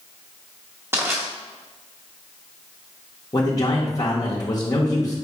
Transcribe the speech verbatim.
When the giant found that it was no use